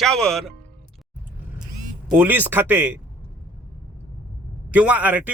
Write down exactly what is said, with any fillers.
त्यावर पोलीस खाते किंवा आर टी